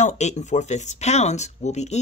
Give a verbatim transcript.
Eight and four fifths pounds will be